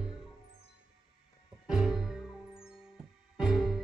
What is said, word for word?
(no speech)